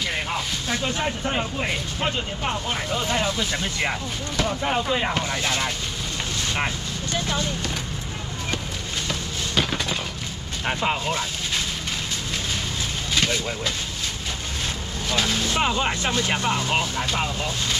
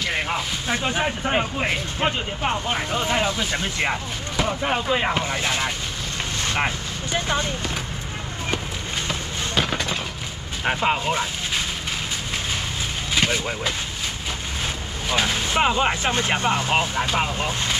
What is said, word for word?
吼，来多下一只菜头粿，我就点爆我来做菜头粿什么事啊？哦，菜头粿啊，好来来来，来。我先找你。来爆过来。喂喂喂，好来，爆过来，上面夹爆好，来爆好。